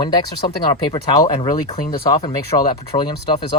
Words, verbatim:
Windex or something on a paper towel and really clean this off and make sure all that petroleum stuff is off.